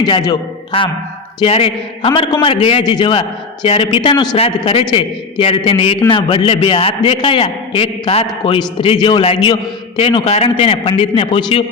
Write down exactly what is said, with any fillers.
જાજો। આમ જ્યારે અમરકુમાર ગયાજી જવા જ્યારે પિતાનું શ્રાદ્ધ કરે છે ત્યારે તેને એકના બદલે બે હાથ દેખાયા। એક હાથ કોઈ સ્ત્રી જેવો લાગ્યો। તેનું કારણ તેને પંડિતને પૂછ્યું।